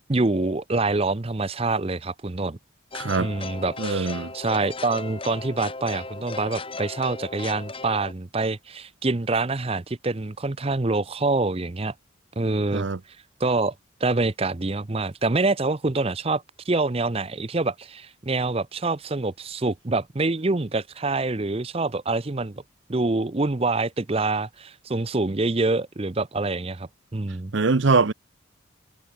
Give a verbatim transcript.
อยู่รายล้อมธรรมชาติเลยครับคุณต้นครับอืมแบบเออใช่ตอนตอนที่บัสไปอ่ะคุณต้นบัสแบบไปเช่าจักรยานปั่นไปกินร้านอาหารที่เป็นค่อนข้างโลคอลอย่างเงี้ยเออครับก็ได้บรรยากาศดีมากๆแต่ไม่แน่ใจว่าคุณต้นอ่ะชอบเที่ยวแนวไหนเที่ยวแบบแนวแบบชอบสงบสุขแบบไม่ยุ่งกับใครหรือชอบแบบอะไรที่มันแบบดูวุ่นวายตึกราสูงๆเยอะๆหรือแบบอะไรอย่างเงี้ยครับอืม ผมชอบ